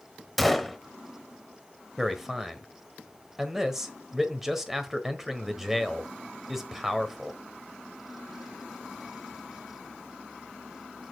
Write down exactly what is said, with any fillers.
Very fine. And this, written just after entering the jail, is powerful.